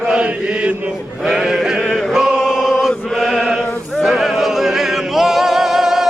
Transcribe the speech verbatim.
Країну, гей, розвеселимо!